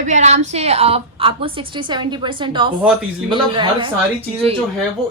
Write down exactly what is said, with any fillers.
अभी आराम से आपको सिक्सटी सेवेंटी परसेंट ऑफ बहुत इजीली, मतलब हर सारी चीजें जो है वो